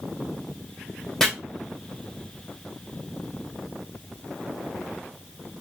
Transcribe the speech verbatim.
(no speech)